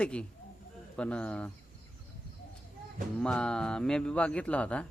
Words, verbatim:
की पण मा मी बी भाग घेतला होता.